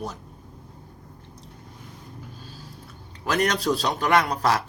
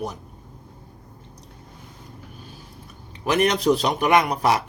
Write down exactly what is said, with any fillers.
วันนี้นำสูตรสองตัวล่างมาฝาก